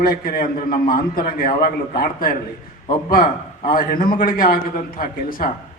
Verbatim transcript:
ಸೂಳೆಕೆರೆ ಅಂದರೆ ನಮ್ಮ ಅಂತರಂಗ ಯಾವಾಗಲೂ ಕಾಡ್ತಾ ಇರಲಿ. ಒಬ್ಬ ಆ ಹೆಣ್ಣುಮಗಳಿಗೆ ಆಗದಂತಹ ಕೆಲಸ